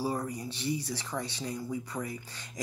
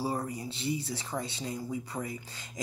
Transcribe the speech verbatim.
Glory in Jesus Christ's name we pray.